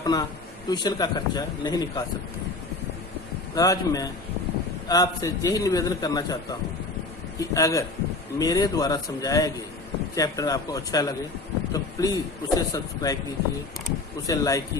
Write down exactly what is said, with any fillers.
अपना ट्यूशन का खर्चा नहीं निकाल सकते। आज मैं आपसे यही निवेदन करना चाहता हूँ कि अगर मेरे द्वारा समझाया गया चैप्टर आपको अच्छा लगे तो प्लीज उसे सब्सक्राइब कीजिए, उसे लाइक कीजिए।